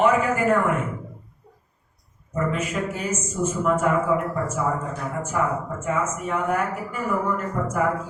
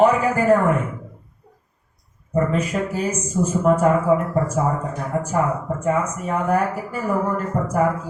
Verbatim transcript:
और क्या देना है उन्हें? परमेश्वर के सुसमाचार का उन्हें प्रचार करना है। अच्छा, प्रचार से याद आया, कितने लोगों ने प्रचार किया?